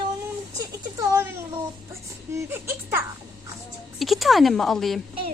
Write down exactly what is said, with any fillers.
Onun için iki tane nohut. İki tane. İki tane mi alayım? Evet.